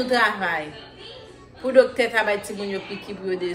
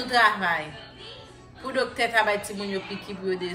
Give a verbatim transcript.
Travail. Pour docteur travail ti moun yo piqué pour